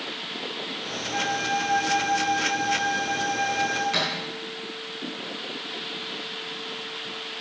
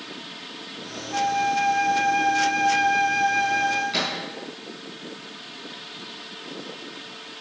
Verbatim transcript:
(no speech)